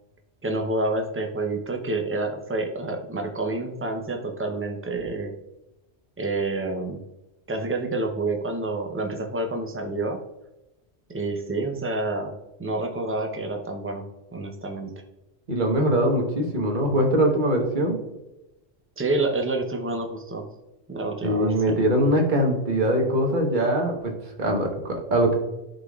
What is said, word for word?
que no jugaba este jueguito que era, fue, o sea, marcó mi infancia totalmente. eh, Casi casi que lo jugué cuando, lo empecé a jugar cuando salió. Y sí, o sea, no recordaba que era tan bueno, honestamente. Y lo han mejorado muchísimo, ¿no? ¿Jugaste la última versión? Sí, la- es la que estoy jugando justo, la última Y versión. metieron una cantidad de cosas ya, pues, a, lo- a lo